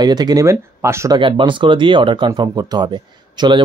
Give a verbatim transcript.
বাইরে থেকে নেবেন পাঁচশো টাকা অ্যাডভান্স করে দিয়ে অর্ডার কনফার্ম করতে হবে। চলে